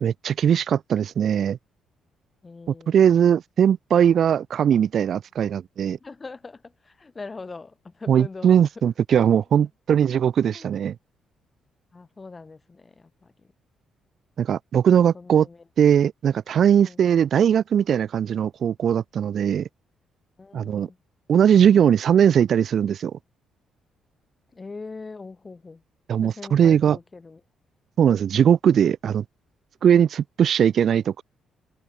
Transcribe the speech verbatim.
めっちゃ厳しかったですね。えもうとりあえー、ず先輩が神みたいな扱いなんで、なるほど。もう一運動部。年生の時はもう本当に地獄でしたね。あ、そうなんですね、やっぱり。なんか僕の学校っそんなイメージ。て、なんか単位うん。制で大学みたいな感じの高校だったので、うあの、ん。同じ授業にさんねん生いたりするんですよ。ええー、おほほ。いやもうそ先輩とれが、受けるみそうなんですよ。地獄で、あの、机に突っ伏しちゃいけないとか、